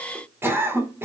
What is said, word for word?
(no speech)